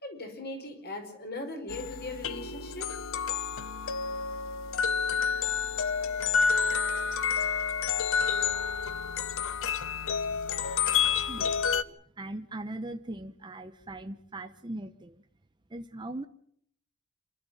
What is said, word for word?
it definitely adds another layer to their relationship. And another thing I find fascinating is how